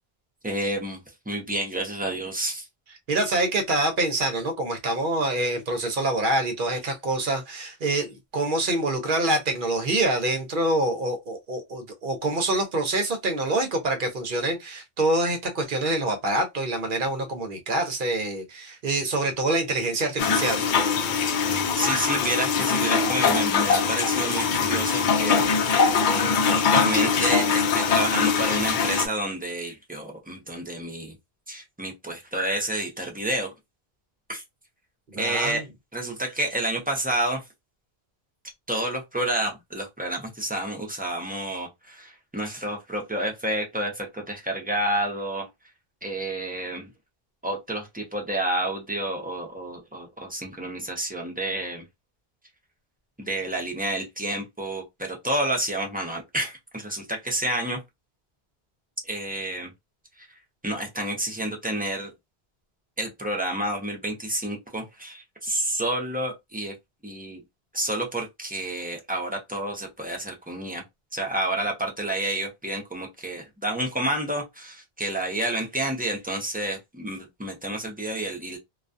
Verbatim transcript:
Eh, Muy bien, gracias a Dios. Mira, sabes que estaba pensando, ¿no? Como estamos eh, en proceso laboral y todas estas cosas, eh, ¿cómo se involucra la tecnología dentro o, o- o- o- o cómo son los procesos tecnológicos para que funcionen todas estas cuestiones de los aparatos y la manera de uno comunicarse, eh, sobre todo la inteligencia artificial? Sí, sí, vieras que sí, mira que me, me ha parecido muy curioso que eh, actualmente estoy trabajando para una empresa donde yo, donde mi, mi puesto es editar video. Ah, Eh, resulta que el año pasado todos los programas, los programas que usábamos, usábamos nuestros propios efectos, efectos descargados, eh, otros tipos de audio o, o o- o sincronización de de la línea del tiempo, pero todo lo hacíamos manual. Resulta que ese año eh, nos están exigiendo tener el programa dos mil veinticinco solo y, y solo porque ahora todo se puede hacer con I A. O sea, ahora la parte de la I A ellos piden como que dan un comando que la I A lo entiende y entonces mm, metemos el video y el, y